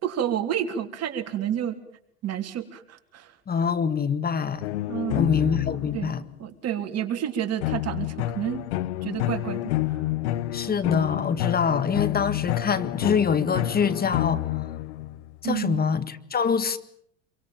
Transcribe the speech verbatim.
不合我胃口，看着可能就难受。哦，我明白，我明白，嗯，我明对，白。我对，我也不是觉得他长得丑，可能觉得怪怪的。是的，我知道，因为当时看就是有一个剧叫叫什嗯，么，就赵露思